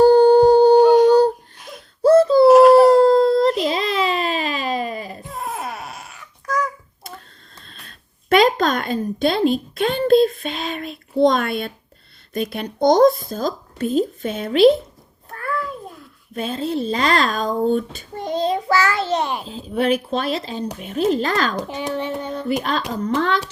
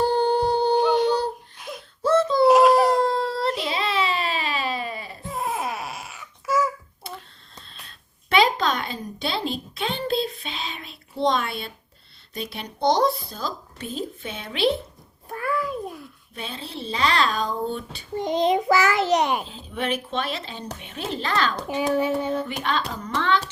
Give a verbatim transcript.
Yes. Peppa and Danny can be very quiet. They can also be very quiet, very loud. Very quiet. Very quiet and very loud. We are a much